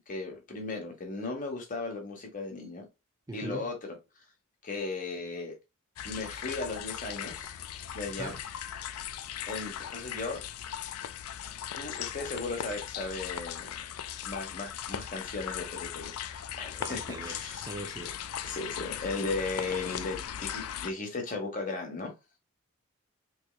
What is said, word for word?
que primero, que no me gustaba la música de niño, y lo Ujú. otro, que me fui a los diez años de allá. Entonces yo, tú, usted seguro sabe, sabe más, más, más canciones de películas. A ver si. Sí, sí. El de, el de- dij- dijiste Chabuca Grande, ¿no?